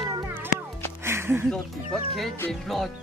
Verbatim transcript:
Rồi thì có thể tìm rồi.